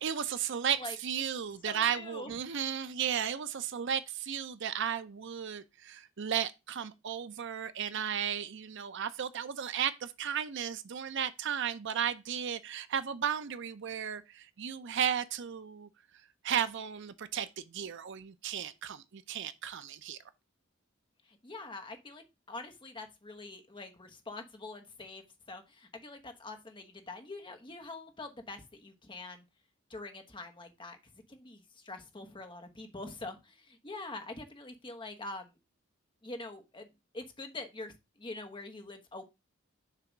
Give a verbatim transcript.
It was a select Like, few that so I would new. mhm, yeah, it was a select few that I would let come over, and I you know, I felt that was an act of kindness during that time, but I did have a boundary where you had to have on the protected gear or you can't come you can't come in here. Yeah, I feel like honestly that's really like responsible and safe. So I feel like that's awesome that you did that. And you know, you help out the best that you can during a time like that because it can be stressful for a lot of people. So yeah, I definitely feel like um, you know, it, it's good that you're, you know, where you live